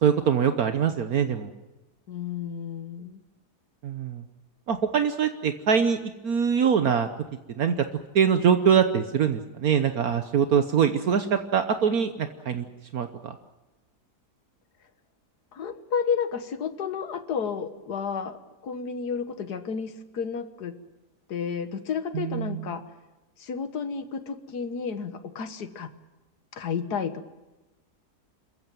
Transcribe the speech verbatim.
そういうこともよくありますよね、でも。うーん。うん。ま、他にそうやって買いに行くような時って何か特定の状況だったりするんですかね？なんか、あ、仕事がすごい忙しかった後に、なんか買いに行ってしまうとか。あんまりなんか仕事の後は、コンビニ寄ること逆に少なくって、どちらかうーというとなんん。か、仕事に行く時になんかお菓子か買いたいと